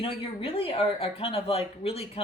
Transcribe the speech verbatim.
You know, you really are, are kind of like really kind